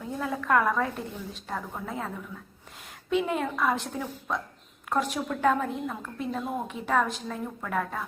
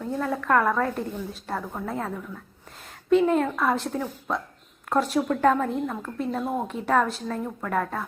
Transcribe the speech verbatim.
എനിക്ക് നല്ല കളറായിട്ടിരിക്കുന്നത് ഇഷ്ടം, അതുകൊണ്ടാണ് ഞാൻ അതിടണത്. പിന്നെ ആവശ്യത്തിന് ഉപ്പ്, കുറച്ച് ഉപ്പിട്ടാൽ മതി. നമുക്ക് പിന്നെ നോക്കിയിട്ട് ആവശ്യമുണ്ടെങ്കിൽ ഉപ്പിടാം കേട്ടോ.